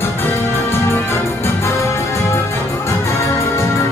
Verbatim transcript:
(no speech)